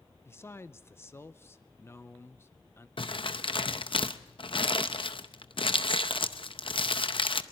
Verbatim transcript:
Besides the sylphs, gnomes, and